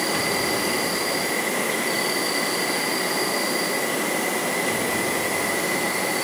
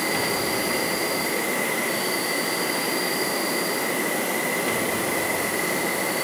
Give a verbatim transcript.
(no speech)